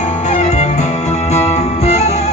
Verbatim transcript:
(no speech)